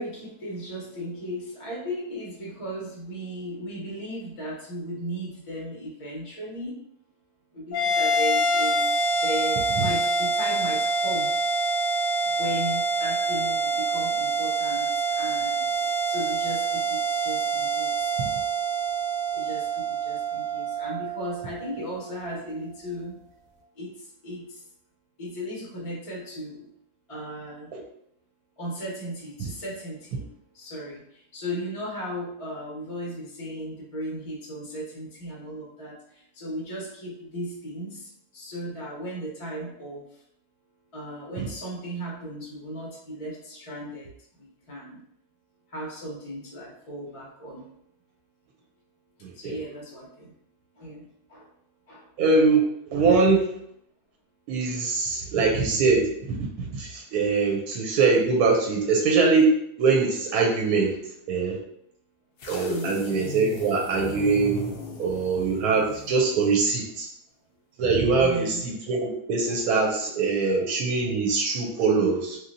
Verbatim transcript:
We keep things just in case. I think it's because we we believe that we would need them eventually. We believe that there is a there might the time might come when that thing will become important, and so we just keep it just in case. We just keep it just in case. And because I think it also has a little it's it's it's a little connected to uh uncertainty to certainty. Sorry. So you know how uh, we've always been saying the brain hates uncertainty and all of that. So we just keep these things so that when the time of uh, when something happens, we will not be left stranded. We can have something to like fall back on. So Okay. yeah, that's one thing. Yeah. Um, one is like you said, um, to say go back to it, especially when it's argument, um, um, argument, when people are arguing, or you have just for receipt, so that you have Yeah. receipt when the person starts um, showing his true colors.